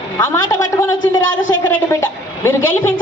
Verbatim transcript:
ఆ మాట పట్టుకొని వచ్చింది రాజశేఖర రెడ్డి బిడ్డ. మీరు గెలిపించారు.